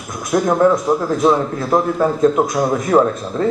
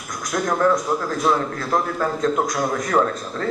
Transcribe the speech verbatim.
Στο ίδιο μέρος τότε, δεν ξέρω αν υπήρχε τότε, ήταν και το ξενοδοχείο Αλεξανδρίας.